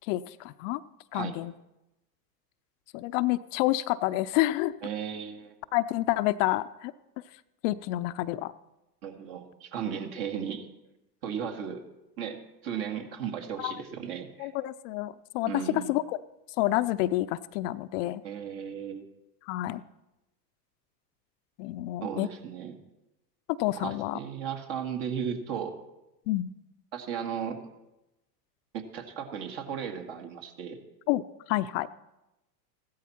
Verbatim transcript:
ケーキかな、期は間限い。定。それがめっちゃ美味しかったです。え最近食べたケーキの中では。ー、なるほど。期間限定にと言わず、ね、通年完売してほしいですよね。本当です。そう、う私がすごん。く、そう、ラズベリーが好きなので、えはい。えーそうでえ、すね。佐藤さんは、菓子屋さんで言うと、うん。私、あの、めっちゃ近くにシャトレーゼがありまして、お、はいはい。